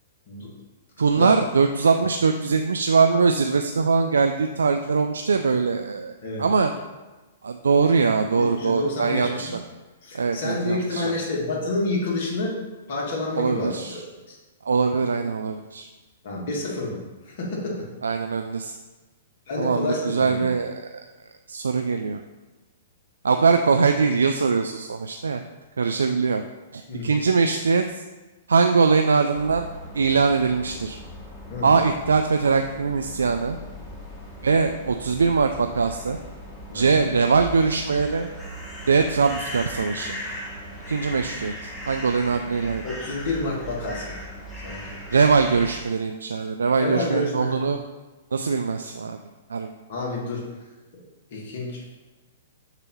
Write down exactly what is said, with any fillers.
Bunlar dört yüz altmış dört yüz yetmiş civarında böyle zirvesine falan geldiği tarihler olmuştu ya böyle. Evet. Ama doğru ya, doğru doğru. Ben yanlışlar. Evet, sen evet, büyük ihtimalle işte Batı'nın yıkılışını parçalanma gibi başlıyor. Olabilir, aynen olabilir. Ben bir sıfır mı? Aynen öndesin. Tamam, güzel bir soru geliyor. O kadar kolay değil, yıl soruyorsun sonuçta ya. Karışabiliyor. İkinci meşruiyet hangi olayın ardından ilan edilmiştir? Hı. A. İttihat ve Terakki'nin isyanı. B. otuz bir Mart vakası. C. Reval görüşmeleri. D. Trablusgarp Savaşı. İkinci meşruiyet hangi olayın ardından ilan edilmiştir? otuz bir Mart vakası. Reval görüşmeleriymiş abi. Reval görüşmelerinin olduğunu nasıl bilmezsin abi? Abi, abi dur. İkinci.